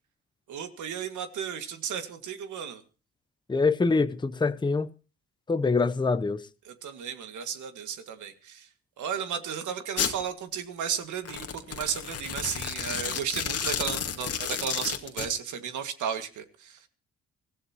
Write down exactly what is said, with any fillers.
Opa, e aí, Matheus? Tudo certo contigo, mano? E aí, Felipe, tudo certinho? Tô bem, graças a Deus. Eu também, mano, graças a Deus, você tá bem. Olha, Matheus, eu tava querendo falar contigo mais sobre anime, um pouquinho mais sobre anime, assim. é, Eu gostei muito daquela, no- daquela nossa conversa, foi bem nostálgica.